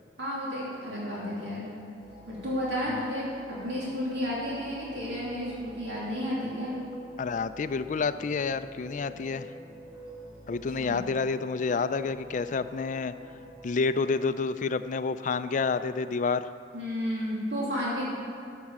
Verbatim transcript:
हाँ, वो तो एक अलग बात है खैर। बट तू बता, तुझे अपने स्कूल की यादें हैं कि तेरे मेरे स्कूल की याद नहीं आती क्या? अरे आती है, बिल्कुल आती है यार, क्यों नहीं आती है। अभी तूने याद दिला दिया तो मुझे याद आ गया कि कैसे अपने लेट होते थे तो फिर अपने वो फान के आ जाते थे दीवार। हम्म, तूफान के